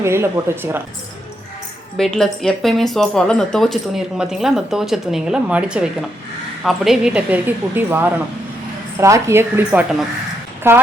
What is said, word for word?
வெளியில் போட்டு வச்சுக்கிறேன். பெட்டில் எப்போயுமே சோஃபாவில் அந்த துவைச்ச துணி இருக்கும் பார்த்திங்களா, அந்த துவைச்ச துணிங்களை மடித்து வைக்கணும். அப்படியே வீட்டை பெருக்கி கூட்டி வாரணும். ராக்கியை குளிப்பாட்டணும்.